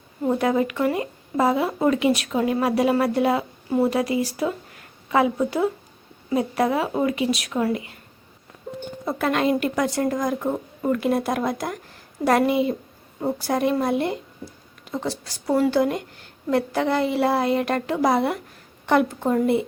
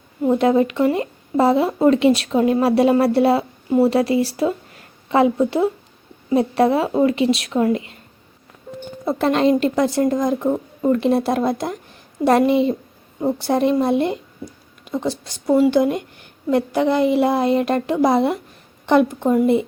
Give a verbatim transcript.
మూత పెట్టుకొని బాగా ఉడికించుకోండి. మధ్యలో మధ్యలో మూత తీస్తూ కలుపుతూ మెత్తగా ఉడికించుకోండి. ఒక నైంటీ పర్సెంట్ వరకు ఉడికిన తర్వాత దాన్ని ఒకసారి మళ్ళీ ఒక స్పూన్తోని మెత్తగా ఇలా అయ్యేటట్టు బాగా కలుపుకోండి.